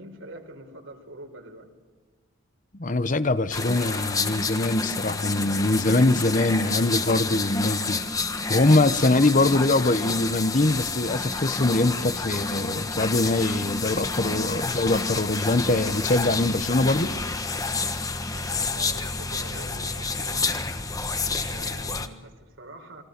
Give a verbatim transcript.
مين فريقك المفضل في اوروبا دلوقتي؟ وانا بشجع برشلونة من زمان الصراحة، من زمان الزمان ايام ريكاردو والناس دي، وهم السنة دي برضه رجعوا بقوا جامدين، بس للأسف خسروا من الانتر في في قبل نهائي دوري أبطال دوري أبطال أوروبا. أنت بتشجع مين، برشلونة برضه؟